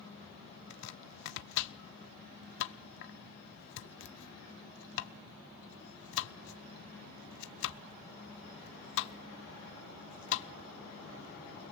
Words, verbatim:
(no speech)